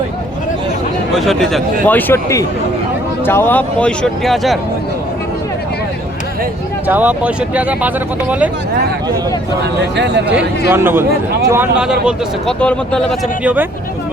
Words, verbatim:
পঁয়ষট্টি পঁয়ষট্টি চাওয়া পঁয়ষট্টি হাজার চাওয়া পঁয়ষট্টি হাজার বাজারে কত বলে? চুয়ান্ন বলতেছে চুয়ান্ন হাজার বলতেছে। কত ওর মধ্যে হলে বাচ্চা বিক্রি হবে?